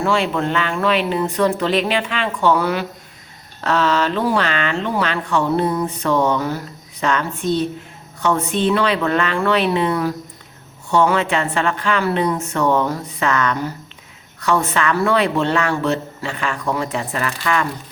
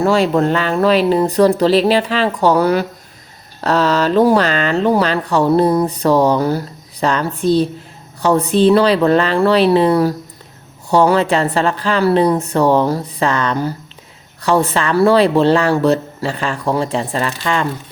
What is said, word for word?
น้อยบนล่างน้อยหนึ่งส่วนตัวเลขแนวทางของอ่าลุงหมานลุงหมานเขาหนึ่งสองสามสี่เขาสี่น้อยบนล่างน้อยหนึ่งของอาจารย์สารคามหนึ่งสองสามเขาสามน้อยบนล่างเบิดนะคะของอาจารย์สารคาม